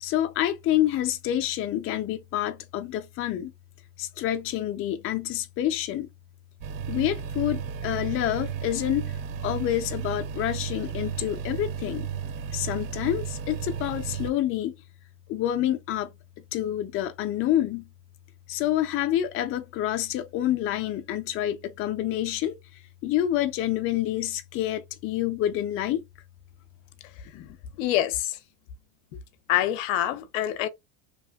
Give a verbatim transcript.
So I think hesitation can be part of the fun, stretching the anticipation. Weird food uh, love isn't always about rushing into everything. Sometimes it's about slowly warming up to the unknown. So, have you ever crossed your own line and tried a combination you were genuinely scared you wouldn't like? Yes, I have, and I